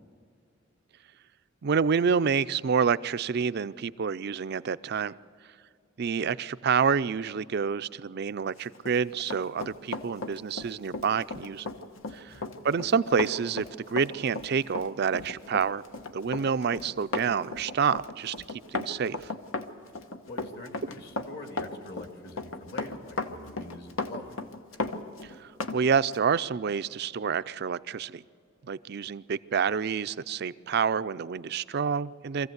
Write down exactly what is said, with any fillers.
When a windmill makes more electricity than people are using at that time, the extra power usually goes to the main electric grid so other people and businesses nearby can use it. But in some places, if the grid can't take all of that extra power, the windmill might slow down or stop just to keep things safe. Well, is there any way to store the extra electricity for later, like when the heat is low? Well, yes, there are some ways to store extra electricity, like using big batteries that save power when the wind is strong and then